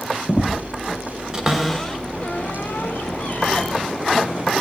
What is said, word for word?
(no speech)